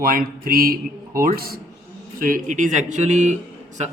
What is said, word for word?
point three volts. So it is actually